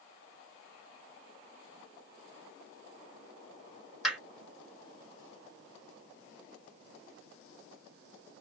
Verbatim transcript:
(no speech)